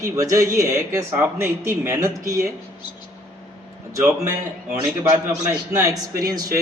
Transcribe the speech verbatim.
की वजह ये है कि साहब ने इतनी मेहनत की है, जॉब में होने के बाद में अपना इतना एक्सपीरियंस शेयर